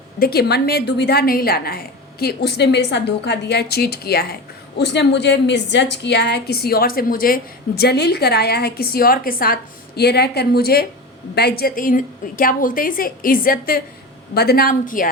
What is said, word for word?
देखिए, मन में दुविधा नहीं लाना है कि उसने मेरे साथ धोखा दिया है, चीट किया है, उसने मुझे मिसजज किया है, किसी और से मुझे जलील कराया है, किसी और के साथ ये रहकर मुझे बेइज्जत, क्या बोलते हैं इसे, इज्जत बदनाम किया